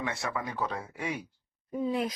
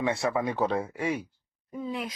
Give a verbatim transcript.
নেশা পানি করে এই